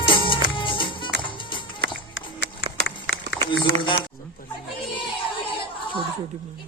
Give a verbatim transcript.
जोरदार छोटी छोटी